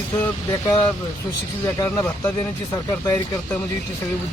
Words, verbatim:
इथं बेकार सुशिक्षित बेकारांना भत्ता देण्याची सरकार तयारी करतं म्हणजे इथली सगळी